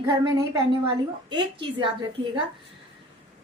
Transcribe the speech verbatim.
घर में नहीं पहनने वाली हूँ। एक चीज याद रखिएगा,